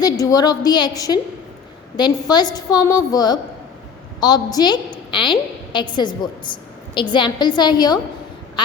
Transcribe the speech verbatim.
the doer of the action. Then first form of verb, object and access words. Examples are here.